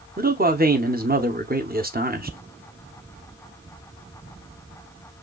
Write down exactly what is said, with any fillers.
Little Gauvain and his mother were greatly astonished.